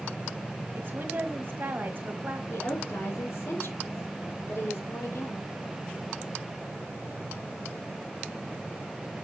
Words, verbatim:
Its windows and skylights reflect the outrising centuries, but it is born again.